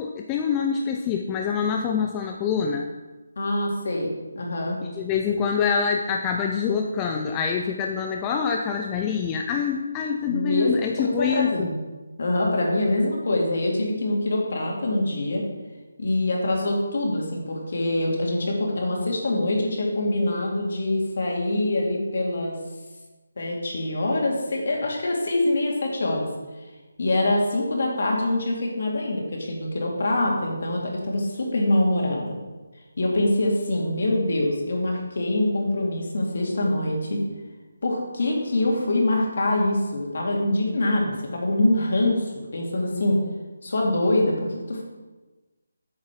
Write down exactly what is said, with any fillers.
Tem um nome específico, mas é uma má formação na coluna. Ah, sei. E Aham. de vez em quando ela acaba deslocando. Aí fica andando igual aquelas velhinhas. Ai, ai, tá doendo. É Mesma tipo coisa pra isso. mim. Aham, pra mim é a mesma coisa. Aí eu tive que ir no quiroprata no dia e atrasou tudo, assim, porque eu- a gente tinha, com- era uma sexta-noite, eu tinha combinado de sair ali pelas sete horas, se- eh, acho que era seis e meia, sete horas. E era cinco da tarde, eu não tinha feito nada ainda, porque eu tinha ido no quiroprata, então eu ta- eu estava super mal-humorada. E eu pensei assim, meu Deus, eu marquei um compromisso na sexta-noite, por que que eu fui marcar isso? Eu tava indignada, assim, eu tava num ranço, pensando assim, sua doida, por que que tu